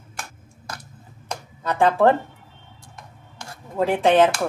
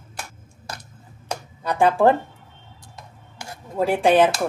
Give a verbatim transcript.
आता आपण वडे तयार करू.